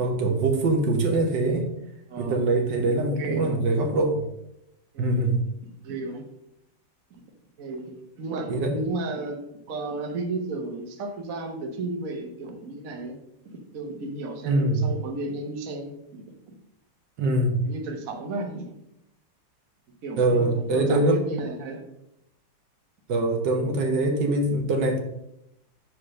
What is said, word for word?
kiểu vô phương cứu chữa như thế, thì tớ đấy thấy đấy là một, cũng là một cái góc độ. Ừ. Ừ. Hiểu. Ừ. Nhưng mà Ý đấy. nhưng mà còn hình như kiểu sắp ra một cái phim về kiểu như này, tôi tìm hiểu Ừ. xem xong có gì anh em đi xem, Ừ. như Trần Sóng này, kiểu Ờ, phim nó đấy, đấy, giáo viên như này hay. Ờ, tớ cũng thấy thế, thì bên tuần này